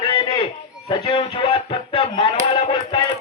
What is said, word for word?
सजीव जीवात फक्त मानवाला बोलताय.